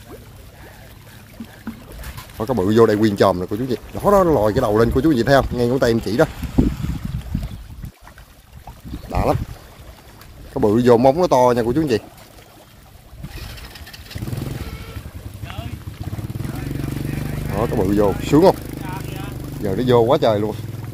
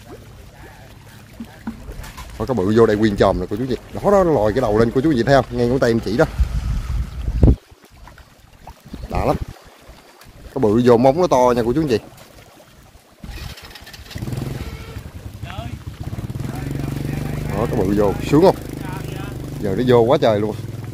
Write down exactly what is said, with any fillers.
Có cá bự vô đây nguyên chòm rồi cô chú chị. Đó đó, lòi cái đầu lên cô chú chị thấy không? Ngay ngón tay em chỉ đó. Đã lắm. Cá bự vô móng nó to nha cô chú chị. Đó, cá bự vô sướng không? Giờ nó vô quá trời luôn.